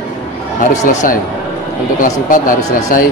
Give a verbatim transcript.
harus selesai. Untuk kelas empat harus selesai